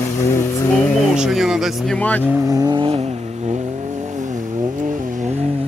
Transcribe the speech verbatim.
Слоу-моушене надо снимать.